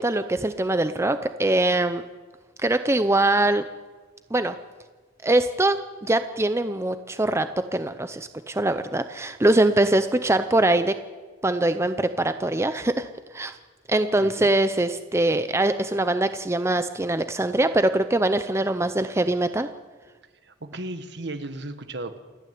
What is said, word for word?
todo lo que es el tema del rock. Eh, creo que igual, bueno, esto ya tiene mucho rato que no los escucho, la verdad. Los empecé a escuchar por ahí de cuando iba en preparatoria. Entonces, este, es una banda que se llama Skin Alexandria, pero creo que va en el género más del heavy metal. Ok, sí, ellos los he escuchado.